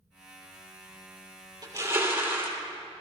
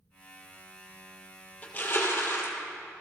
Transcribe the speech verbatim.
(no speech)